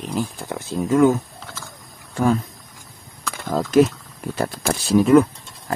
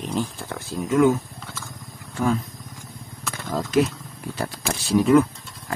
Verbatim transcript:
Ini kita taruh sini dulu, teman. Oke, kita taruh di sini dulu.